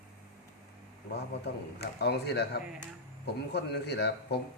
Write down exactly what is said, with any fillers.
บ่บ่ต้องครับเอาสิแหละครับผมคนนึงสิแหละผม